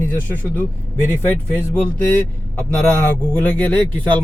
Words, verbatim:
নিজস্ব শুধু verified face বলতে আপনারা গুগলে গেলে কিছু